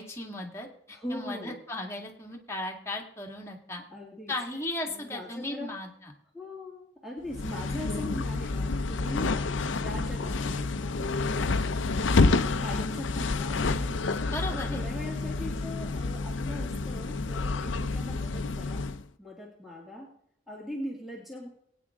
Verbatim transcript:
ची मदत, तर मदत हो. मागायला तुम्ही टाळाटाळ करू नका. अगदीच. काहीही असू द्या माझं तुम्ही तर मागा. हो, अगदीच. माझं असं म्हणणं आहे ना, तुम्ही घराच्या कामात किंवा घराचा कायमचा थकवा बरोबर आहे. थोड्या वेळासाठीच अ, आपलं असतं, तर एकमेकांना मदत करा, मदत मागा. अगदी निर्लज्ज